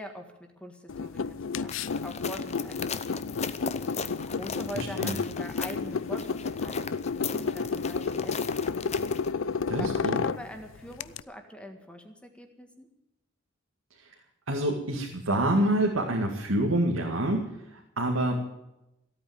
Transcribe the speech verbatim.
sehr oft mit Kunsthistorikern, auch Forschungseinrichtungen. Große Häuser haben sogar eigene Forschungsabteilungen, zum Beispiel Was tut man bei einer Führung zu aktuellen Forschungsergebnissen? Also ich war mal bei einer Führung, ja, aber